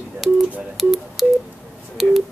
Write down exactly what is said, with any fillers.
Do that. You gotta update. So here.